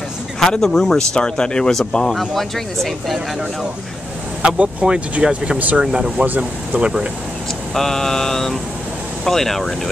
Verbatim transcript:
How did the rumors start that it was a bomb? I'm wondering the same thing. I don't know. At what point did you guys become certain that it wasn't deliberate? Um, probably an hour into it.